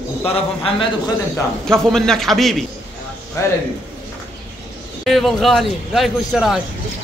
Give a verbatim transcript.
من طرف محمد بخدمته. كفو منك حبيبي. هلا بيك. حبيبي الغالي، لا يكون اشتراك.